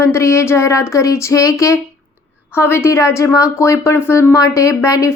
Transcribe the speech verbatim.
મંત્રીએ જાહેરાત કરી છે કે હવેથી રાજ્યમાં કોઈ પણ ફિલ્મ માટે બેનિફિટ